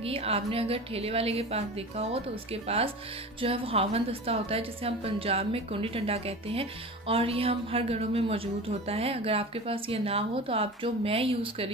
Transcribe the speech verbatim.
आपने अगर ठेले वाले के पास देखा हो तो उसके पास जो है वो हावन दस्ता होता है, जिसे हम पंजाब में कुंडी टंडा कहते हैं, और ये हम हर घरों में मौजूद होता है। अगर आपके पास ये ना हो तो आप जो मैं यूज़ करी